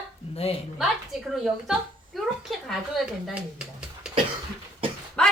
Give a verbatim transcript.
네. 맞지? 그럼 여기서 이렇게 가줘야 된다는 얘기다.